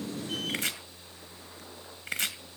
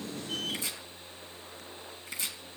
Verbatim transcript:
(no speech)